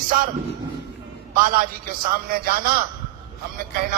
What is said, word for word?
sir Balaji के सामने जाना हमने कहना